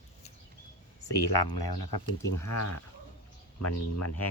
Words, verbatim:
สี่ลำแล้วนะครับจริงๆห้ามันมันแห้ง